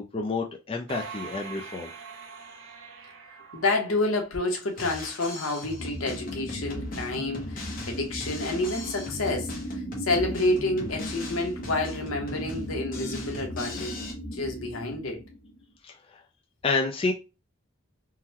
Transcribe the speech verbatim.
promote empathy and reform. That dual approach could transform how we treat education, crime, addiction, and even success, celebrating achievement while remembering the invisible advantages behind it. And see,